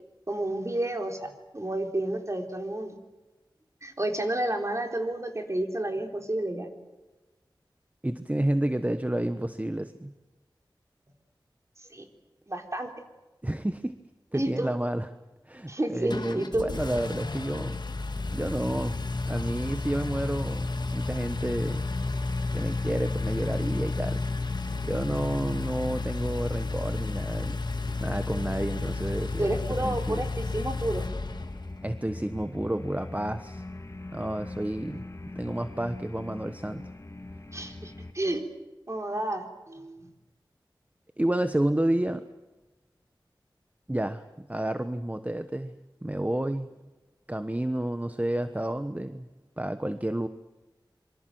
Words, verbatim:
como un video, o sea, como despidiéndote de todo el mundo. O echándole la mala a todo el mundo que te hizo la vida imposible ya. Y tú tienes gente que te ha hecho la vida imposible, sí. Sí, bastante. Te tienes la mala. Sí, eh, ¿y tú? Bueno, la verdad es que yo, yo no. A mí si yo me muero, mucha gente que me quiere, pues me lloraría y tal. Yo no, no tengo rencor ni nada, nada con nadie, entonces... Tú eres puro, puro estoicismo puro. Estoicismo puro, pura paz. No, soy... Tengo más paz que Juan Manuel Santos. Oh, y bueno, el segundo día, ya, agarro mis motetes, me voy, camino, no sé hasta dónde, para cualquier lugar.